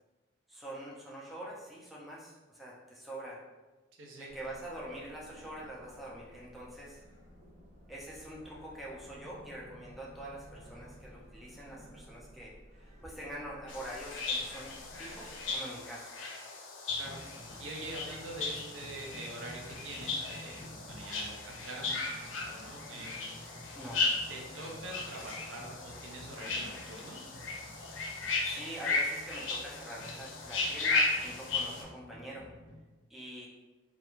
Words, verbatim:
son, son ocho horas, sí, son más, o sea, te sobra. Sí, sí. De que vas a dormir las ocho horas, las vas a dormir. Entonces, ese es un truco que uso yo y recomiendo a todas las personas que lo utilicen, las personas que pues tengan horarios que son fijos, como en mi caso. Claro. Y oye, hablando de este de horario que tienes, eh, bueno, ya la eh, no. ¿Te toca trabajar o tienes horario nocturno? Sí, hay veces que me toca cerrar la tienda junto con otro compañero y